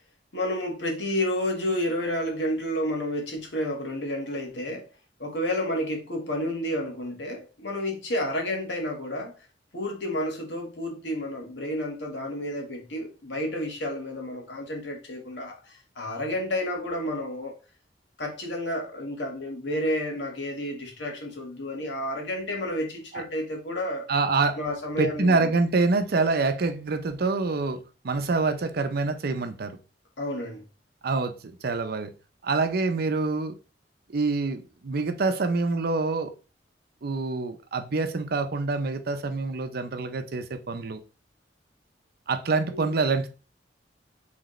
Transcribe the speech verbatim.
మనము ప్రతిరోజు ఇరవై నాలుగు గంటల్లో మనం వెచ్చించుకునేది ఒక రెండు గంటలైతే, ఒకవేళ మనకెక్కువ పనుంది అనుకుంటే, మనం ఇచ్చే అరగంటైనా కూడా పూర్తి మనసుతో, పూర్తి మన బ్రెయిన్ అంతా దాని మీదే పెట్టి, బయట విషయాల మీద మనం కాన్సంట్రేట్ చేయకుండా, ఆ అరగంటైనా కూడా మనము ఖచ్చితంగా ఇంకా నేను వేరే నాకేది డిస్ట్రాక్షన్స్ వద్దు అని ఆ అరగంటే మనం వెచ్చించినట్టయితే కూడా ఆ! ఆహ్, మన పెట్టిన సమయాన్ని అరగంటైనా చాలా ఏకాగ్రతతో మనసా వాచా కర్మేనా చేయమంటారు. అవునండి. ఆ! వచ్చు. చాలా బాగా. అలాగే మీరు ఈ మిగతా సమయంలో ఊ అభ్యాసం కాకుండా మిగతా సమయంలో జనరల్‌గా చేసే పనులు, అట్లాంటి పనులు ఎలాంటి